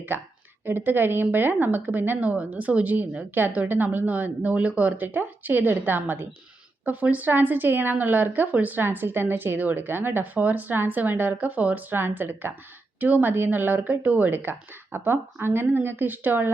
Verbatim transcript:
എടുക്കാം. എടുത്ത് കഴിയുമ്പോൾ നമുക്ക് പിന്നെ സൂചിക്കകത്തോട്ട് നമ്മൾ നൂല് കോർത്തിട്ട് ചെയ്തെടുത്താൽ മതി. ഇപ്പോൾ ഫുൾ സ്ട്രാൻഡ്സ് ചെയ്യണം എന്നുള്ളവർക്ക് ഫുൾ സ്ട്രാൻഡ്സിൽ തന്നെ ചെയ്ത് കൊടുക്കാം കേട്ടോ. ഫോർ സ്ട്രാൻഡ്സ് വേണ്ടവർക്ക് ഫോർ സ്ട്രാൻഡ്സ് എടുക്കാം. ടു മതി എന്നുള്ളവർക്ക് ടു എടുക്കാം. അപ്പം അങ്ങനെ നിങ്ങൾക്ക് ഇഷ്ടമുള്ള